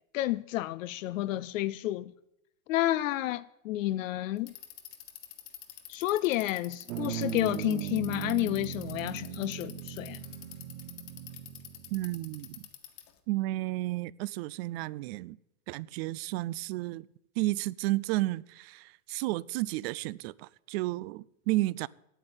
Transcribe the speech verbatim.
更早的时候的岁数。那你能说点故事给我听听吗？啊，你为什么要选二十五岁啊？嗯，因为二十五岁那年，感觉算是第一次真正是我自己的选择吧，就命运掌